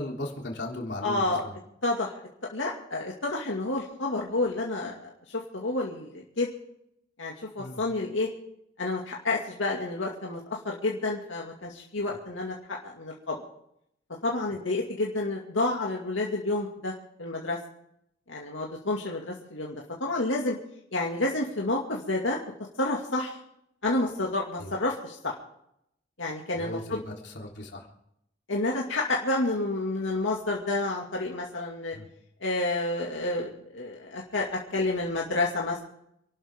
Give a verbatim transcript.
الباص ما كانش عنده المعلومة آه، أصلًا. اتضح ات لأ، اتضح إن هو الخبر هو اللي أنا شُفته هو الكدب، يعني شوف إمم. وصّلني لإيه، أنا ما اتحققتش بقى لإن الوقت كان متأخر جدًا، فما كانش في وقت إن أنا أتحقق من الخبر، فطبعًا اتضايقت جدًا إن ضاع على الولاد اليوم ده في المدرسة، يعني ما وديتهمش المدرسة في اليوم ده، فطبعًا لازم يعني لازم في موقف زي ده كنت أتصرّف صح، أنا ما اتصر ما أيوه. اتصرّفتش صح، يعني كان اللي هو إزاي المفروض بقى تتصرّفي صح؟ إن أنا أتحقق بقى من ال من المصدر ده عن طريق مثلًا إمم. آآ، آآ، أك أكلم المدرسة مثلًا.